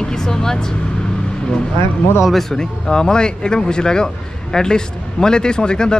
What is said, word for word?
Thank you so much. म त always छु नि, मलाई एकदमै खुसी लाग्यो। एटलिस्ट मैले त्यही सोचेको थिएँ नि त,